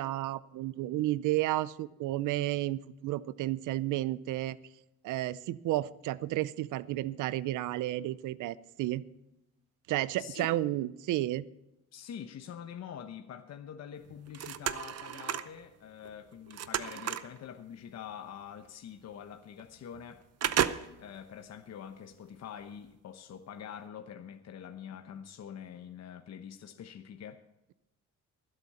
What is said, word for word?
appunto un'idea su come in futuro potenzialmente, ehm, si può f cioè potresti far diventare virale dei tuoi pezzi? Cioè c'è c'è Sì. un sì? Sì, ci sono dei modi, partendo dalle pubblicità pagate, eh, quindi pagare direttamente la pubblicità al sito o all'applicazione. Eh, per esempio anche Spotify posso pagarlo per mettere la mia canzone in playlist specifiche.